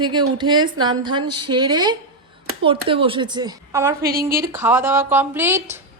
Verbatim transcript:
থেকে উঠে স্নান ধান সেরে পড়তে বসেছে। আমার ফিরিঙ্গির খাওয়া দাওয়া কমপ্লিট,